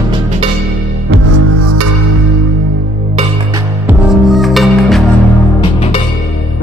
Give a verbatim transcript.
(no speech)